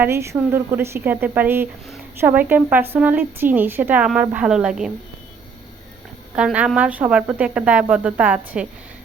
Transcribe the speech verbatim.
পারি, সুন্দর করে শেখাতে পারি, সবাইকে আমি পার্সোনালি চিনি, সেটা আমার ভালো লাগে। কারণ আমার সবার প্রতি একটা দায়বদ্ধতা আছে